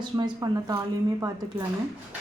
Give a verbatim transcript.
Customise பண்ண தாலியுமே பார்த்துக்கலாங்க.